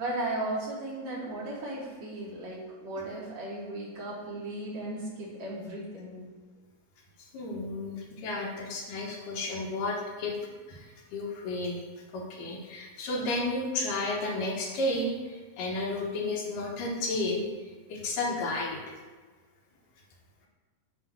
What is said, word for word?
But I also think that what if I feel like, what if I wake up late and skip everything? Hmm, yeah, that's nice question. What if you fail? Okay, so then you try the next day, and a routine is not a jail; it's a guide.